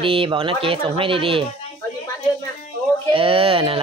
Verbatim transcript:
ดีบอกนะเก๋ส่งให้ดีๆเออนั่นแหละ